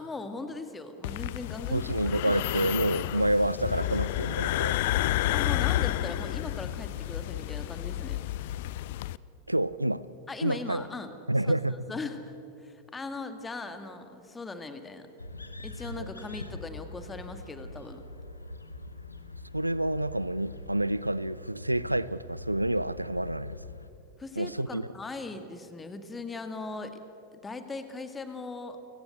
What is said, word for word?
もう本当ですよ。全然ガンガン切ってあ、もうなんだったらもう今から帰ってくださいみたいな感じですね。あ、今今うんそうそうそうあのじゃああのそうだねみたいな、一応なんか紙とかに起こされますけど、多分それはなんかもうアメリカで不正解雇とかそういうのには当てはまらないですか？不正とかないですね。普通にあの大体会社も